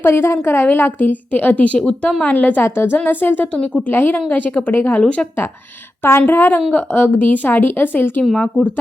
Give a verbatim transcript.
परिधान करावे लागतील ते अतिशय उत्तम मानलं जातं. जर नसेल तर तुम्ही कुठल्याही रंगाचे कपडे घालू शकता. पांढरा रंग अगदी साडी असेल किंवा कुर्ता